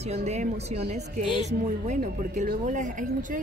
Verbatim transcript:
de emociones, que es muy bueno, porque luego la, hay mucha